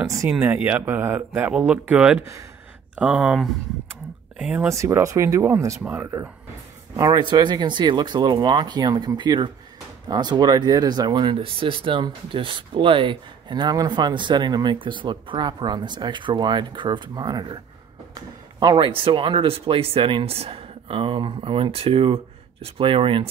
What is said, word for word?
haven't seen that yet, but uh, that will look good. Um, and let's see what else we can do on this monitor. Alright, so as you can see, it looks a little wonky on the computer. Uh, so what I did is I went into System, Display, and now I'm going to find the setting to make this look proper on this extra wide curved monitor. Alright, so under Display Settings, um, I went to Display Orientation.